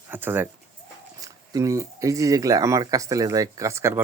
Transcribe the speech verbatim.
আচ্ছা দেখ তুমি এই যে যেগুলা আমার কাছ থেকে যাই কাজ কারবার